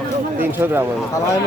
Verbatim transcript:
তিনশো গ্রাম হবে।